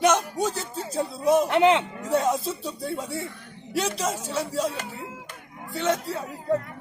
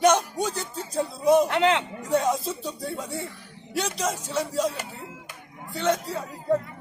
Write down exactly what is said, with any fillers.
நாம் பூஜித்து செல்கிறோம். ஆமாம், இதை அசுத்தம் செய்வது இந்த சிலந்தியா என்று சிலந்தி அழிக்க